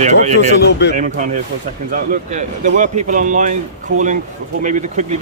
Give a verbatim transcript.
Yeah, Talk to us here. a little bit. Eamon Khan here for Seconds Outlook. Uh, there were people online calling for maybe the Quigley